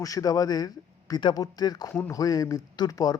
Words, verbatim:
মুর্শিদাবাদের পিতা পুত্রের খুন হয়ে মৃত্যুর পর